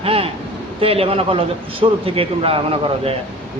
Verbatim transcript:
হ্যাঁ, তাহলে মনে করলো যে শুরু থেকে তোমরা মনে করো যে